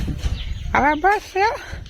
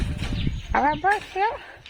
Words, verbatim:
હવે બસ છે.